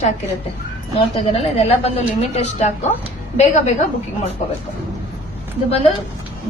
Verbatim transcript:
Stock ಇರುತ್ತೆ. ನೋಡ್ತಾ ಇದ್ದಾರಲ್ಲ, ಇದೆಲ್ಲ ಬಂದು ಲಿಮಿಟೆಡ್ ಸ್ಟಾಕ್. ಬೇಗ ಬೇಗ ಬುಕಿಂಗ್ ಮಾಡ್ಕೋಬೇಕು. ಇದು ಬಂದು